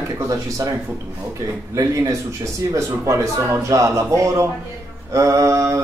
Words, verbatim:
Che cosa ci sarà in futuro, ok? Le linee successive sul quale sono già a lavoro. Uh,